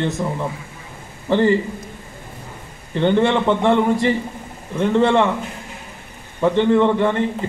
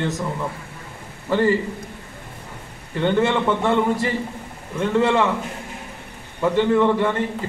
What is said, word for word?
చేస్తూ ఉన్నాం. మరి రెండు వేల పద్నాలుగు నుంచి రెండు వేల పద్దెనిమిది వరకు కానీ